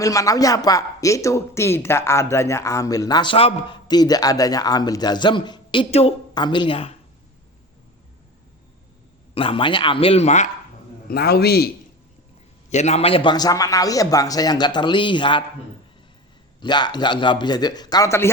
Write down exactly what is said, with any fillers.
Amil ma'nawiyah apa? Yaitu tidak adanya amil nasab, tidak adanya amil jazm, itu amilnya. Namanya amil ma'nawi. Ya namanya bangsa ma'nawi ya bangsa yang nggak terlihat. Nggak, nggak, nggak bisa. Kalau terlihat